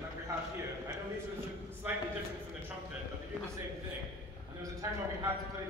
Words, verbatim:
that we have here. I know these are slightly different from the trumpet, but they do the same thing. And there was a time where we had to play